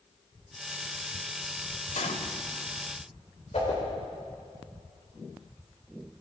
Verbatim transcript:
(no speech)